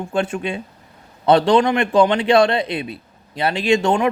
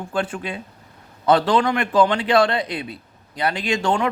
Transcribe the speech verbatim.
कर चुके हैं और दोनों में कॉमन क्या हो रहा है, ए बी, यानी कि ये दोनों